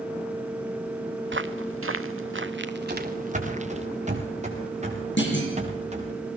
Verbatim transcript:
(no speech)